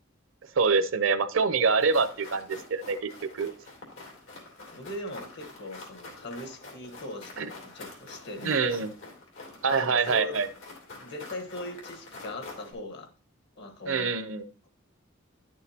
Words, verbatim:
そうですね、まあ、興味があればっていう感じですけどね、結局。僕でも結構その株式投資ちょっとしてるんですよ。うん、はいはいはいはい。絶対そういう知識があった方が、まあこう、うんうんうん、